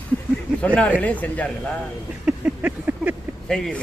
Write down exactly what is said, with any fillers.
சொன்னார்களே செஞ்சார்களா? செய்வீர்கள்.